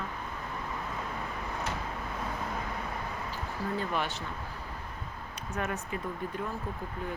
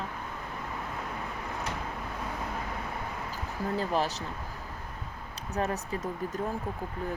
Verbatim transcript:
Ну, не важно. Зараз піду в Бідрянку, куплю